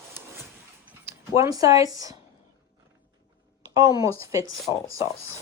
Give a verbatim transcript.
One size almost fits all sauce.